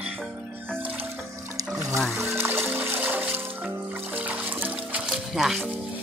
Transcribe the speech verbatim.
Wow. Nah.